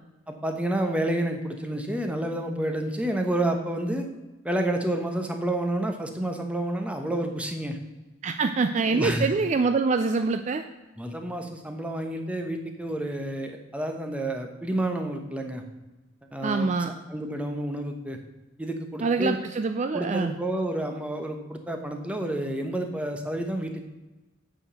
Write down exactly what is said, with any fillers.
அப்ப பார்த்தீங்கன்னா, வேலையும் எனக்கு புடிச்சிருந்துச்சு. நல்ல விதமா போயிட்டுருந்துச்சு. எனக்கு ஒரு அப்ப வந்து வேலை கிடைச்சு ஒரு மாசம் சம்பளம் வாங்குனோனே, ஃபர்ஸ்ட் மாசம் சம்பளம் வாங்குனோனே அவ்வளோ ஒரு குஷிங்க. என்ன செஞ்சீங்க முதல் மாச சம்பளத்த? மொத மாசம் சம்பளம் வாங்கிட்டு வீட்டுக்கு ஒரு அதாவது அந்த பிடிமானம் இருக்குல்லங்க. ஆ ஆமா. ச தங்குமிடம், உணவுக்கு இதுக்கு குடுத்து அதுக்கெல்லாம் பிடிச்சது போக அ. குடுத்தது போக ஒரு அம்மா ஒரு குடுத்த பணத்துல ஒரு எண்பது ப சதவீதம் வீட்டுக்கு